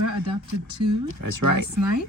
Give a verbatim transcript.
adopted two That's right. last night.